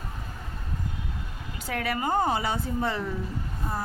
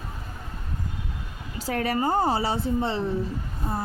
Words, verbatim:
ఇటు సైడ్ ఏమో love symbol